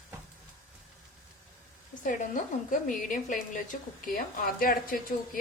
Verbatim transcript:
ഈ സൈഡ് ഒന്ന് നമുക്ക് മീഡിയം ഫ്ലെയിമിൽ വെച്ച് കുക്ക് ചെയ്യാം. ആദ്യം അടച്ചു വെച്ച് കുക്ക് ചെയ്യാം.